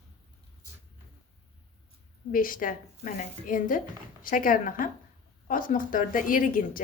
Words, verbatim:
beshta. Mana endi shakarni ham oz miqdorda eriguncha